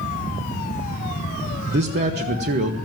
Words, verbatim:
This batch of material